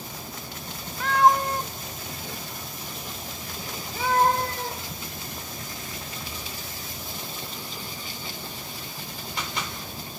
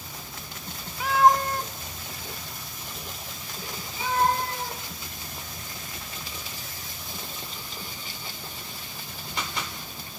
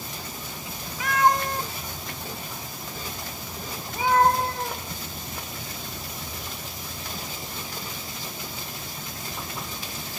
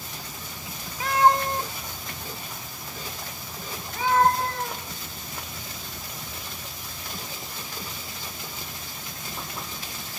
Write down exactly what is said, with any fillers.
(no speech)